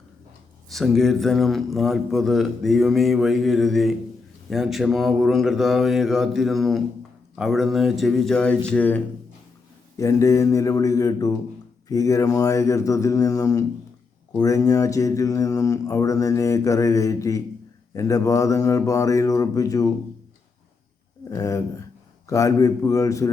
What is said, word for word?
സങ്കീർത്തനം നാൽപ്പത്. ദൈവമേ വൈകരുതേ, ഞാൻ ക്ഷമാപൂർവം കർത്താവിനെ കാത്തിരുന്നു. അവിടുന്ന് ചെവി ചായ്ച്ച് എൻ്റെ നിലവിളി കേട്ടു. ഭീകരമായ ഗർത്തത്തിൽ നിന്നും കുഴഞ്ഞ ചേറ്റിൽ നിന്നും അവിടുന്ന് എന്നെ കരകയറ്റി. എൻ്റെ പാദങ്ങൾ പാറയിൽ ഉറപ്പിച്ചു, കാൽവെയ്പ്പുകൾ സുര